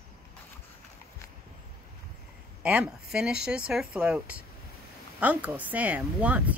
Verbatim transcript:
Emma finishes her float. Uncle Sam wants